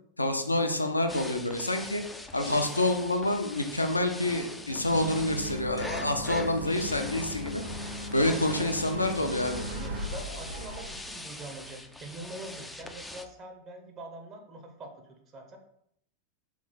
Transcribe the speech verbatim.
Aslında insanlar mı oluyor böyle? Sanki abi hasta olmaman mükemmel bir insan olduğunu gösteriyor. Yani hasta olman zayıf erkeksin gibi. Böyle konuşan insanlar da oluyor. Yani. Aslında o bir şey diyeceğim. Kendimle yokken mesela sen ben gibi adamlar bunu hafif atlatıyorduk zaten.